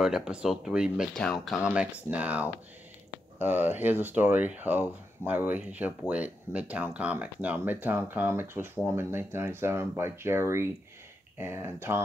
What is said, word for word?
Episode three, Midtown Comics. Now, uh, here's a story of my relationship with Midtown Comics. Now, Midtown Comics was formed in nineteen ninety-seven by Jerry and Tom.